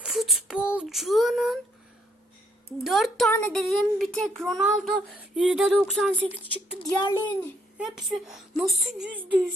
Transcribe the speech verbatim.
futbolcunun dört tane dediğim bir tek Ronaldo yüzde doksan sekiz çıktı. Diğerlerinin hepsi nasıl yüzde yüz